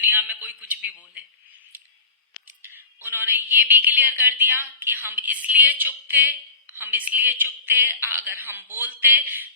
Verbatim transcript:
दुनिया में कोई कुछ भी बोले। उन्होंने ये भी क्लियर कर दिया कि हम इसलिए चुप थे हम इसलिए चुप थे अगर हम बोलते